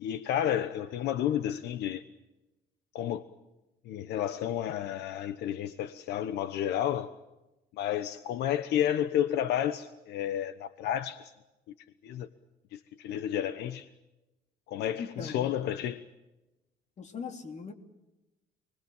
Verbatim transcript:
E, cara, eu tenho uma dúvida, assim, de como, em relação à inteligência artificial de modo geral, né? Mas como é que é no teu trabalho, é, na prática, assim, que tu utiliza, diz que utiliza diariamente? Como é que Então, funciona para ti? funciona assim, no meu,